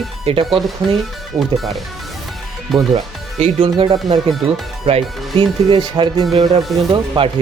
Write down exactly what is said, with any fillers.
এটা কতক্ষণে উড়তে পারে। বন্ধুরা, এই ড্রোন ফ্লাইট আপনার কিন্তু প্রায় তিন থেকে সাড়ে তিন কিলোমিটার পর্যন্ত পাঠিয়ে